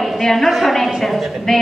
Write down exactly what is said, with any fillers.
They are not so nature. They